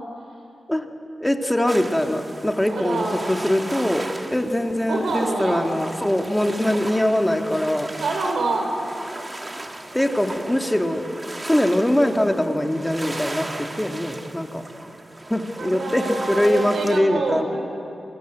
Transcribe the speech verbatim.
あ、え、つらみたいな。だからいっぽん補足すると、え、全然レストランがそう、もう似合わないから。っていうか、むしろ、船乗る前に食べた方がいいんじゃねみたいになってて、ね、なんか、寄って狂いまくりみたいな。